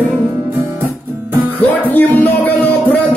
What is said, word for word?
Хоть немного, но продлится.